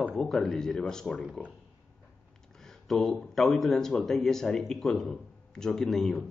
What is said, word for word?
वो कर लीजिए रिवर्स कोडिंग को। तो टाउ इक्विवेलेंस बोलता है ये सारे इक्वल हों, जो कि नहीं होते।